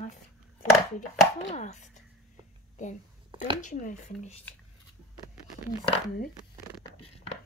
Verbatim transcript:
That's pretty fast. Then Benjamin finished his food.